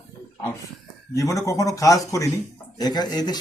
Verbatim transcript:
জীবনে কখনো কাজ করিনি, এদেশ